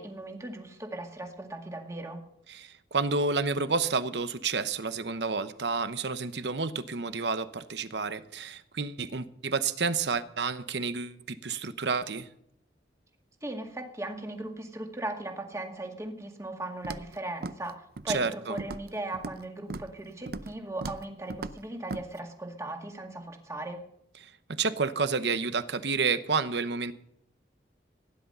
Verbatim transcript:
il momento giusto per essere ascoltati davvero. Quando la mia proposta ha avuto successo la seconda volta, mi sono sentito molto più motivato a partecipare. Quindi un po' di pazienza anche nei gruppi più strutturati? Sì, in effetti anche nei gruppi strutturati la pazienza e il tempismo fanno la differenza. Poi Certo. proporre un'idea quando il gruppo è più ricettivo aumenta le possibilità di essere ascoltati senza forzare. Ma c'è qualcosa che aiuta a capire quando è il momento